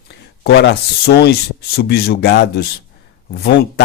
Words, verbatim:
corações subjugados, vontade